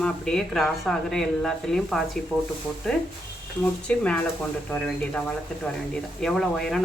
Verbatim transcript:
அப்படியே கிராஸ் ஆகிற எல்லாத்துலேயும் பாசி போட்டு போட்டு முடித்து மேலே கொண்டுட்டு வர வேண்டியதான், வளர்த்துட்டு வர வேண்டியதான். எவ்வளோ உயரம்